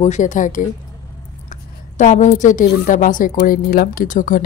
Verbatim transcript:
বসে থাকে। তো আমরা হচ্ছে টেবিলটা বাছাই করে নিলাম কিছুক্ষণ